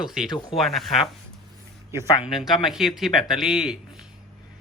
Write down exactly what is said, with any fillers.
ถูกสีถูกขั้วนะครับอีกฝั่งหนึ่งก็มาคีบที่แบตเตอรี่